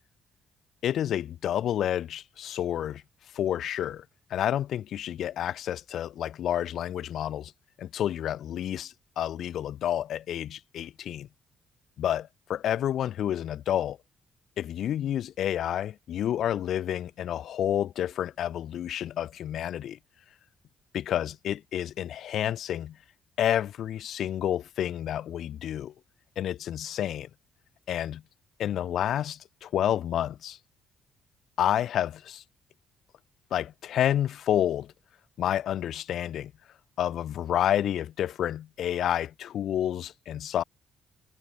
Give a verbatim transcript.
It is a double-edged sword for sure, and I don't think you should get access to, like, large language models until you're at least a legal adult at age eighteen. But for everyone who is an adult, if you use A I, you are living in a whole different evolution of humanity because it is enhancing every single thing that we do, and it's insane. And in the last twelve months, I have s like tenfold my understanding of a variety of different A I tools and soft